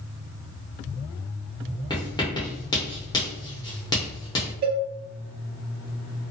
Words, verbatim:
(no speech)